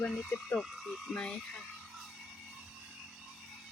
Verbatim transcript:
วันนี้จะตกอีกไหมค่ะ